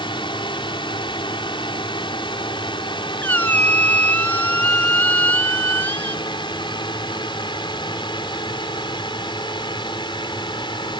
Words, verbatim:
(no speech)